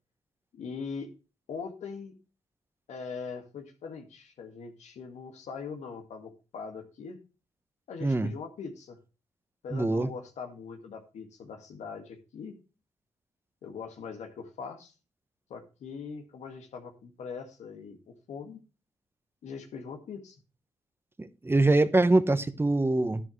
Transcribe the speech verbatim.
E ontem é, foi diferente. A gente não saiu, não. Eu estava ocupado aqui. A gente Hum, pediu uma pizza. Apesar de eu não boa. gostar muito da pizza da cidade aqui, eu gosto mais da que eu faço. Só que, como a gente estava com pressa e com fome, a gente pediu uma pizza. Eu já ia perguntar se tu